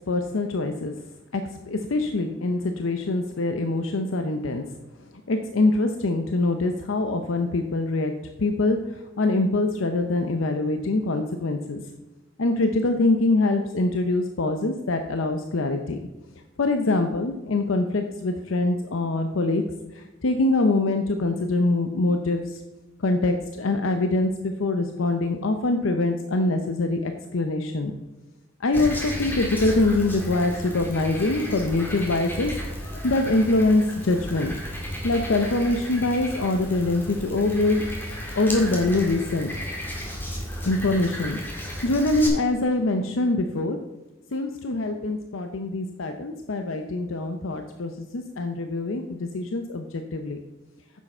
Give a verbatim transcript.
personal choices, especially in situations where emotions are intense. It's interesting to notice how often people react people on impulse rather than evaluating consequences. And critical thinking helps introduce pauses that allows clarity. For example, in conflicts with friends or colleagues, taking a moment to consider mo- motives, context, and evidence before responding often prevents unnecessary explanation. I also think critical thinking requires recognizing cognitive biases that influence judgment, like confirmation bias or the tendency to over, overvalue recent information. Journaling, as I mentioned before, seems to help in spotting these patterns by writing down thoughts, processes, and reviewing decisions objectively.